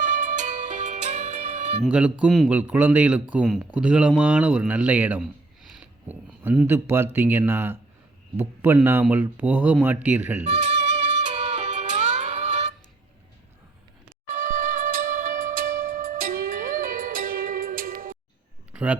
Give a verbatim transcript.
உங்களுக்கும் உங்கள் குழந்தைகளுக்கும் குதூகலமான ஒரு நல்ல இடம். வந்து பார்த்தீங்கன்னா புக் பண்ணாமல் போக மாட்டீர்கள்.